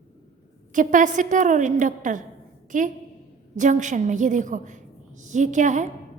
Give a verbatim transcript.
capacitor और inductor के junction में, ये देखो ये क्या है,